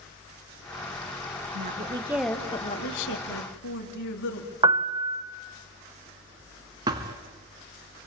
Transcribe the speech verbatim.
Not what we give, but what we share. Poor dear little